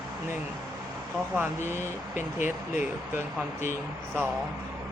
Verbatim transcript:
หนึ่งข้อความที่เป็นเท็จหรือเกินความจริง สอง